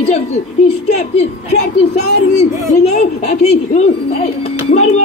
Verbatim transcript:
Jefferson, he's strapped in, trapped inside of me, you know? I can't, uh, hey, what do I